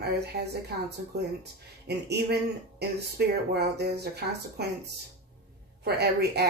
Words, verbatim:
Earth has a consequence, and even in the spirit world, there's a consequence for every act.